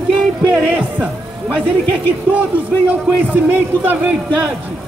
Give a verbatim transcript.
Quem pereça, mas ele quer que todos venham ao conhecimento da verdade.